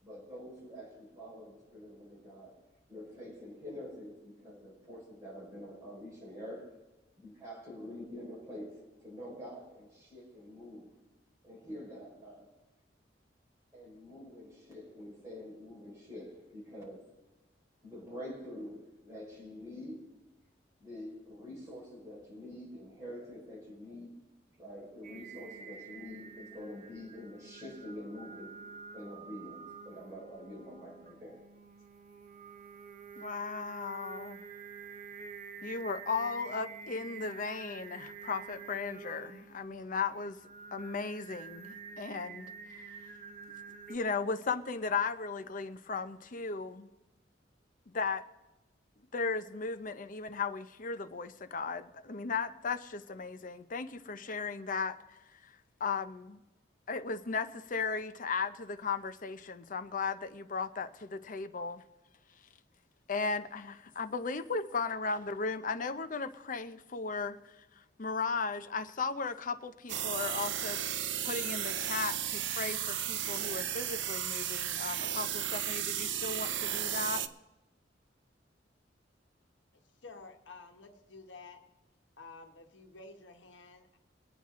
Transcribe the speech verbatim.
But those who actually follow the Spirit of the living God, you're facing hindrances because of forces that have been unleashed in the earth. You have to really get in a place to know God and shift and move and hear God, God. And move and shift. When he's saying move and shift, because the breakthrough that you need, the resources that you need, the inheritance that you need, right? The resources that you need is going to be in the shifting and moving and obedience. And I'm not going to use my mic right there. Wow. You were all up in the vein, Prophet Branger. I mean, that was amazing. And, you know, was something that I really gleaned from too, that there's movement in even how we hear the voice of God. I mean, that that's just amazing. Thank you for sharing that. Um, it was necessary to add to the conversation, so I'm glad that you brought that to the table. And I believe we've gone around the room. I know we're going to pray for Mirage. I saw where a couple people are also putting in the chat to pray for people who are physically moving. Um, Apostle Stephanie, did you still want to do that? Sure, um, let's do that. Um, if you raise your hand,